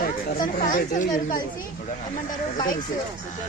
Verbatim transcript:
కలిసి ఏమంటారు బైక్స్